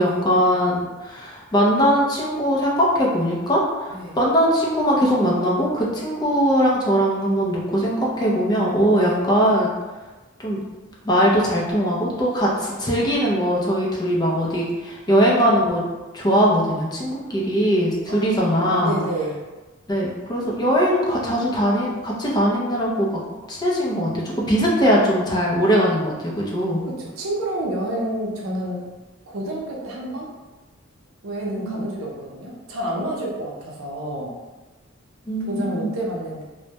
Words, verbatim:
약간 만나는 친구 생각해 보니까 네. 만나는 친구만 계속 만나고 그 친구랑 저랑 한번 놓고 생각해 보면 어 약간 좀 말도 잘 통하고 또 같이 즐기는 거 저희 둘이 막 어디 여행 가는 거 좋아하거든요. 친구끼리 둘이서나. 네네. 네, 그래서 여행 가, 자주 다니, 같이 다니느라고 막 친해진 것 같아요. 조금 비슷해야 좀 잘 오래 가는 것 같아요. 그죠? 그쵸. 친구랑 여행 저는 고등학교 때 한 번? 외에는 가본 적이 없거든요. 잘 안 맞을 것 같아서 도전을 못 해봤는데